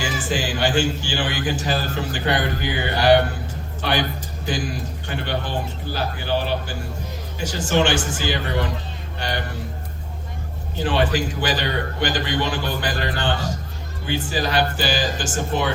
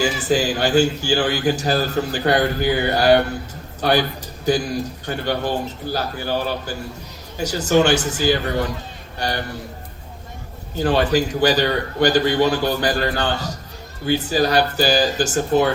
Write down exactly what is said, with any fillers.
Insane. I think, you know, you can tell from the crowd here. Um, I've been kind of at home lapping it all up, and it's just so nice to see everyone. Um, you know, I think whether whether we won a gold medal or not, we still have the, the support